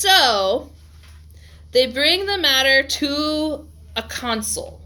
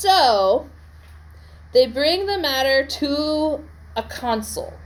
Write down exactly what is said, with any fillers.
So they bring the matter to a consul.